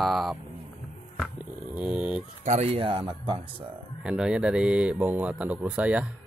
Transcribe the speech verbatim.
Ini karya anak bangsa. Handle-nya dari Bongo Tanduk Rusa ya.